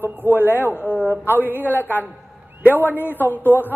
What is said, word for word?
สมควรแล้วเออเอาอย่างนี้ก็แล้วกันเดี๋ยววันนี้ส่งตัว